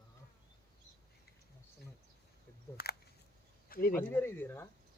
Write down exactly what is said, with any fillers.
ఇది వేరే ఇదేరా